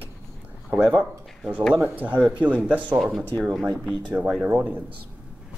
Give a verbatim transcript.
However, there's a limit to how appealing this sort of material might be to a wider audience.